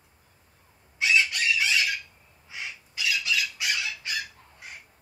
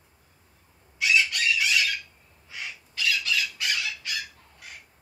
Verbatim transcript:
(no speech)